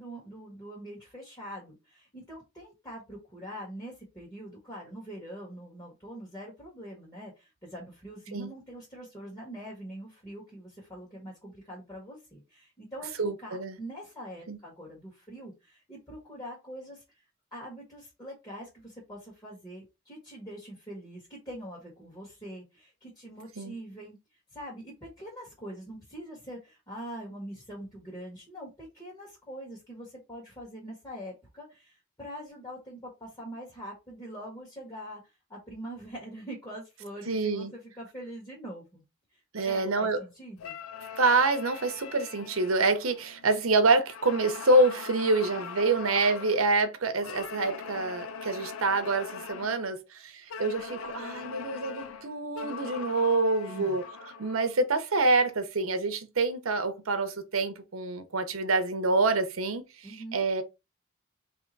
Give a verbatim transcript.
do do do ambiente fechado. Então tentar procurar nesse período, claro, no verão, no no outono, zero problema, né, apesar do friozinho, Sim. não tem os transtornos da neve, nem o frio que você falou que é mais complicado para você. Então é focar Super. nessa época agora do frio e procurar coisas hábitos legais que você possa fazer, que te deixem feliz, que tenham a ver com você, que te Sim. motivem, sabe. E pequenas coisas, não precisa ser, ai, uma missão muito grande, não, pequenas coisas que você pode fazer nessa época, para ajudar o tempo a passar mais rápido e logo chegar a primavera e com as flores e Sim. você ficar feliz de novo. É, Fa não, faz eu sentido? faz, não, faz super sentido. É que, assim, agora que começou o frio e já veio neve, é a época essa essa época que a gente tá agora, essas semanas, eu já fico: "Ai, meu Deus, é ver tudo de novo". Mas você tá certa, assim, a gente tenta ocupar nosso tempo com com atividades indoor, assim, Uhum. eh